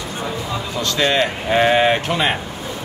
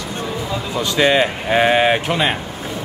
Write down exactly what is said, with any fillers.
そして、えー、去年